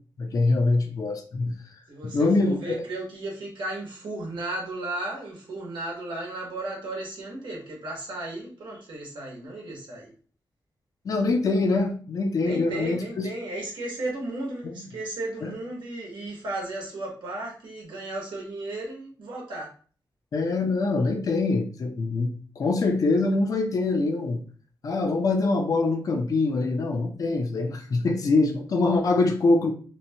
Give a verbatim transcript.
para quem realmente gosta. Se você Não for me... ver, creio que ia ficar enfurnado lá, enfurnado lá em laboratório esse ano inteiro, porque para sair, pronto, você ia sair, não iria sair. Não, nem tem, né? Nem tem. Nem tem, nem tem. É esquecer do mundo, né? Esquecer do é. mundo e, e fazer a sua parte, e ganhar o seu dinheiro e voltar. É, não, nem tem. Com certeza não vai ter ali um... Ah, vamos bater uma bola no campinho ali. Não, não tem. Isso daí não existe. Vamos tomar uma água de coco